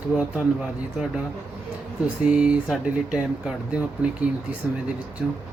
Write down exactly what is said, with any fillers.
ਬਹੁਤ ਧੰਨਵਾਦ ਜੀ ਤੁਹਾਡਾ, ਤੁਸੀਂ ਸਾਡੇ ਲਈ ਟਾਈਮ ਕੱਢਦੇ ਹੋ ਆਪਣੇ ਕੀਮਤੀ ਸਮੇਂ ਦੇ ਵਿੱਚੋਂ।